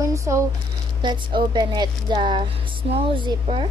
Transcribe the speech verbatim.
So let's open it, the small zipper.